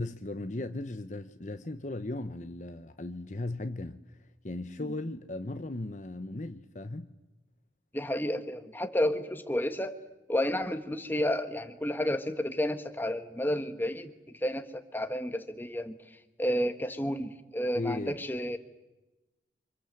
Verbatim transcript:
بس البرمجيات ندرس جالسين طول اليوم على ال- على الجهاز حقنا. يعني الشغل مرة م- ممل، فاهم؟ دي حقيقة فعلا، حتى لو في فلوس كويسة. واي نعم الفلوس هي يعني كل حاجة، بس انت بتلاقي نفسك على المدى البعيد بتلاقي نفسك تعبان جسديا، آه، كسول، آه، ما ايه، عندكش